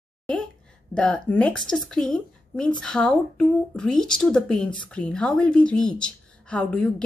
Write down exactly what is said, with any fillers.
Okay, the next screen means how to reach to the paint screen. How will we reach? How do you get